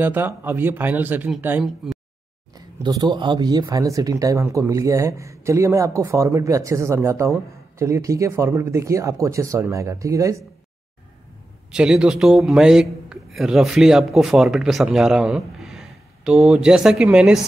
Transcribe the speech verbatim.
था। अब ये फाइनल सेटिंग टाइम दोस्तों अब ये फाइनल सेटिंग टाइम हमको मिल गया है। चलिए मैं आपको फॉर्मेट भी अच्छे से समझाता हूँ। चलिए ठीक है, फॉर्मेट भी देखिए, आपको अच्छे से समझ में आएगा। ठीक है गाइस, चलिए दोस्तों मैं एक रफली आपको फॉर्मेट पे समझा रहा हूँ। तो जैसा कि मैंने